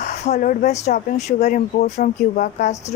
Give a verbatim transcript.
followed by stopping sugar import from Cuba. Castro